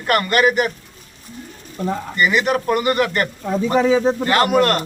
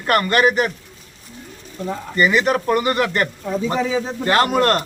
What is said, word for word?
कामगार येतात त्यांनी तर पळूनच जातात अधिकारी येतात त्यामुळं